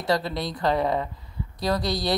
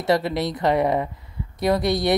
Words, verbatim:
तक नहीं खाया है, क्योंकि ये